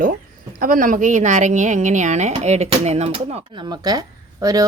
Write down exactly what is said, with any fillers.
അപ്പം നമുക്ക് ഈ നാരങ്ങ എങ്ങനെയാണ് എടുക്കുന്നതെന്ന് നമുക്ക് നോക്കാം. നമുക്ക് ഒരു